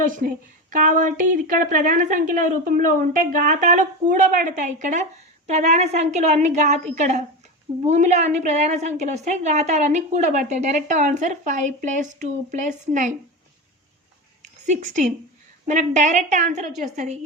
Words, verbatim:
వచ్చినాయి కాబట్టి ఇక్కడ ప్రధాన సంఖ్యల రూపంలో ఉంటే ఘాతాలు కూడబడతాయి. ఇక్కడ ప్రధాన సంఖ్యలు అన్ని ఘా ఇక్కడ భూమిలో అన్ని ప్రధాన సంఖ్యలు వస్తాయి, ఘాతాలన్నీ కూడబడతాయి. Direct answer five plus two plus nine sixteen. మనకు డైరెక్ట్ ఆన్సర్ వచ్చేస్తుంది.